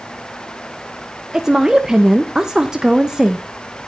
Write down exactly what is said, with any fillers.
It's my opinion. I'll start to go and see.